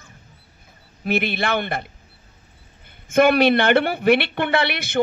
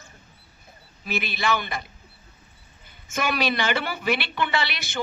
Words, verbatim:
మీరు ఇలా ఉండాలి. సో మీ నడుము వెనక్కి ఉండాలి.